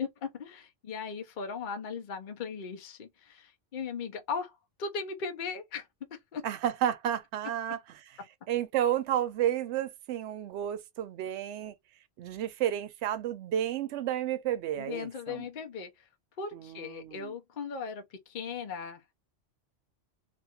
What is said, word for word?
E aí foram lá analisar minha playlist, e a minha amiga: "Ó, tudo M-P-B". Então talvez, assim, um gosto bem diferenciado dentro da M-P-B, é Dentro da isso? M-P-B. Por quê? Hum. Eu quando eu era pequena